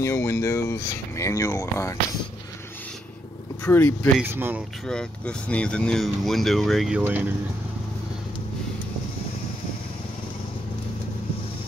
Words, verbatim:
Manual windows, manual locks. Pretty base model truck. This needs a new window regulator.